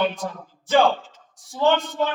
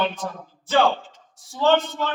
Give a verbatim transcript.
जाओ स्वर स्वर